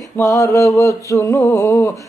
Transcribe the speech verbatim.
మారవచ్చును